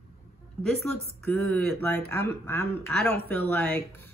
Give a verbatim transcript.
This looks good. Like I'm, I'm, I don't feel like